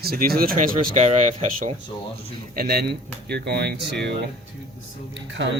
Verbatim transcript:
So these are the transverse gyri of Heschel. And then you're going to come